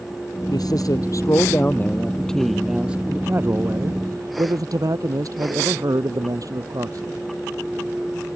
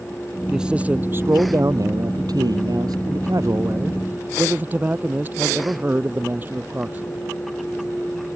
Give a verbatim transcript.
It's just to stroll down there after tea and ask, in a casual way, whether the tobacconist had ever heard of the Master of Croxley.